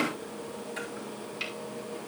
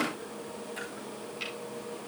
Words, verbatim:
(no speech)